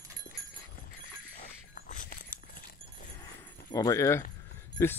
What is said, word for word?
Aber er ist